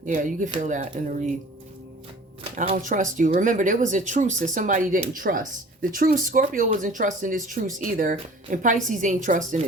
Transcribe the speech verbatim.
Yeah, you can feel that in the read. I don't trust you. Remember, there was a truce that somebody didn't trust. The truce, Scorpio wasn't trusting this truce either. And Pisces ain't trusting